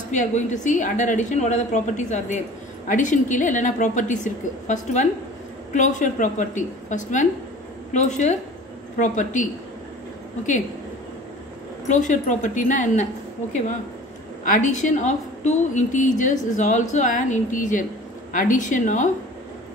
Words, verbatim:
we are going to see under addition what are the properties are there. Addition கீழ என்னென்ன properties இருக்கு. First one closure property. First one closure property. Okay. Closure property na enna? Okay va? Addition of two integers is also an integer. Addition of